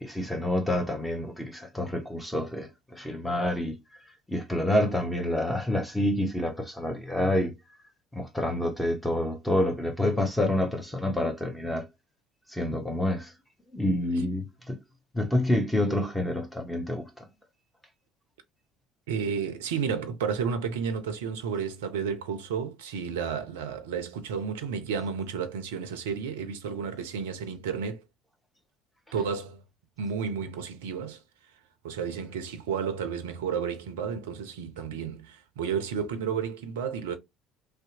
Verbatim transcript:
y sí se nota, también utiliza estos recursos de, de filmar y, y explorar también la, la psiquis y la personalidad y mostrándote todo, todo lo que le puede pasar a una persona para terminar siendo como es. Y de- después, ¿qué, qué otros géneros también te gustan? Eh, sí, mira, p- para hacer una pequeña anotación sobre esta Better Call Saul, sí, la, la, la he escuchado mucho, me llama mucho la atención esa serie, he visto algunas reseñas en internet, todas muy, muy positivas, o sea, dicen que es igual o tal vez mejor a Breaking Bad, entonces sí, también voy a ver si veo primero Breaking Bad y luego